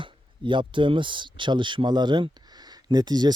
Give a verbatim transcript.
yaptığımız çalışmaların neticesi